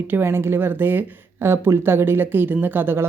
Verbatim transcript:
വേണമെങ്കിൽ വെറുതെ പുൽത്തകടിയിലൊക്കെ ഇരുന്ന് കഥകളൊക്കെ